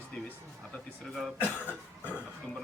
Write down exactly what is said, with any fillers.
दिवस आता तिसरं गाव ऑक्टोबर